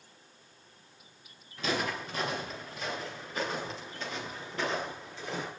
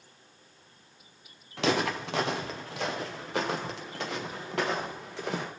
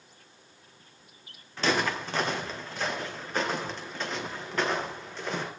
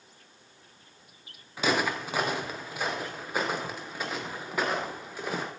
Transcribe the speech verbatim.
(no speech)